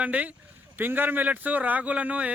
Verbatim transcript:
అండి finger millets రాగులను